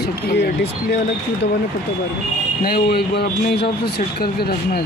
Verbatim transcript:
ये डिस्प्ले अलग क्यों दबाना पड़ता है बार बार? नहीं, वो एक बार अपने हिसाब से सेट करके रखना है।